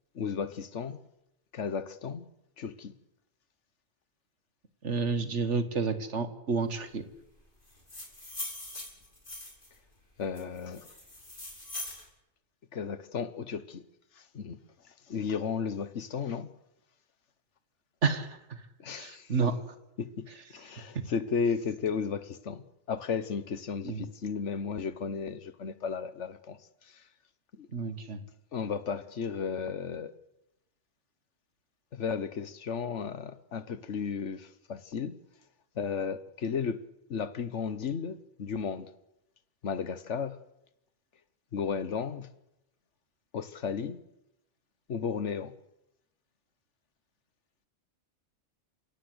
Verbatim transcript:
Ouzbakistan, Kazakhstan, Turquie. Euh, je dirais au Kazakhstan ou en Turquie. Euh, Kazakhstan ou Turquie. Mhm. L'Iran, l'Ouzbakistan, non? Non. C'était, c'était Ouzbakistan. Après, c'est une question difficile, mais moi, je connais, je connais pas la, la réponse. Ok. On va partir euh, vers des questions euh, un peu plus faciles. Euh, quelle est le- la plus grande île du monde? Madagascar, Groenland, Australie ou Bornéo?